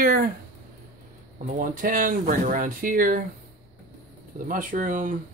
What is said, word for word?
Here on the one ten, bring around here to the mushroom.